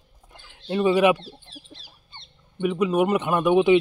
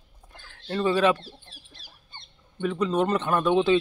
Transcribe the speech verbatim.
इनको अगर आप बिल्कुल नॉर्मल खाना दोगे तो